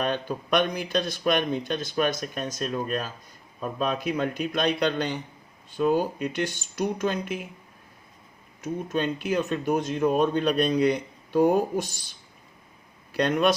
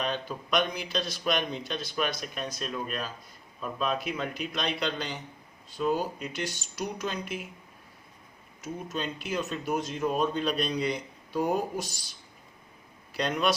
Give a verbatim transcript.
तो पर metre square metre square से कैंसिल हो गया और बाकी मल्टीप्लाई कर लें, so it is to twenty two twenty और फिर दो ज़ीरो और भी लगेंगे, तो उस कैनवास